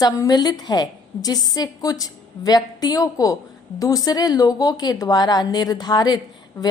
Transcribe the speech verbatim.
सम्मिलित है, जिससे कुछ व्यक्तियों को दूसरे लोगों के द्वारा निर्धारित